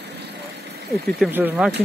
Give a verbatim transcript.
I ty tym, że z maki